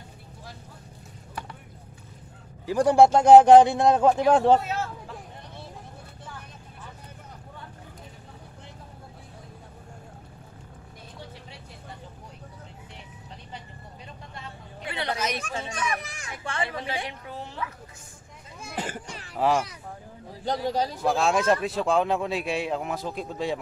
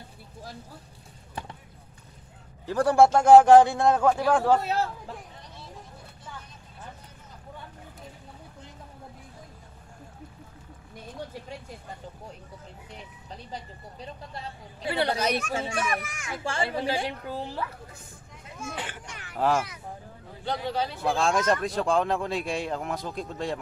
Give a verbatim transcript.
Di mo tong bata ga gali na nakakuha diba? Duha. Niingon si Princess na duko, ingo Princess. Baliban duko, pero kagahapon. Pila na kaayos ka nun din. Ay, paano mo din promo? Ah. Vlog na gani siya. Makakay sa presyo kaon na ko ni kay ako masuki pud ba